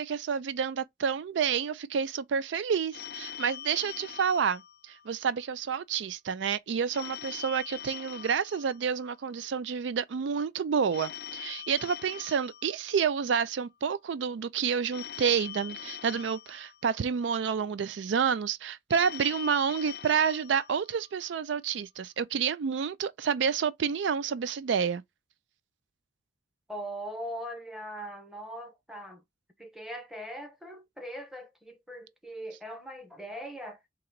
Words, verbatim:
que a sua vida anda tão bem, eu fiquei super feliz. Mas deixa eu te falar. Você sabe que eu sou autista, né? E eu sou uma pessoa que eu tenho, graças a Deus, uma condição de vida muito boa. E eu tava pensando, e se eu usasse um pouco do, do que eu juntei, da, né, do meu patrimônio ao longo desses anos, para abrir uma O N G para ajudar outras pessoas autistas? Eu queria muito saber a sua opinião sobre essa ideia. Olha, nossa, fiquei até surpresa aqui, porque é uma ideia